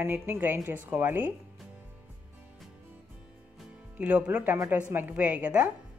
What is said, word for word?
అన్నిటిని గ్రైండ్ చేసుకోవాలి. ఈ లోపల టమాటోస్ మగ్గిపోయాయి కదా,